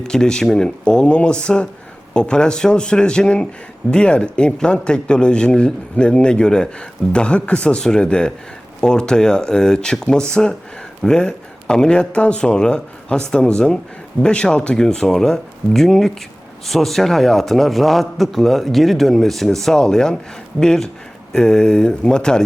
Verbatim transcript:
etkileşiminin olmaması, operasyon sürecinin diğer implant teknolojilerine göre daha kısa sürede ortaya çıkması ve ameliyattan sonra hastamızın beş altı gün sonra günlük sosyal hayatına rahatlıkla geri dönmesini sağlayan bir e, materyal.